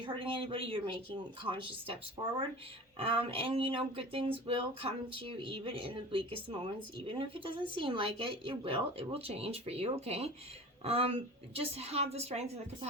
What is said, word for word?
hurting anybody, you're making conscious steps forward. Um, and, you know, good things will come to you even in the bleakest moments. Even if it doesn't seem like it, it will. It will change for you, okay? Um, just have the strength and the capacity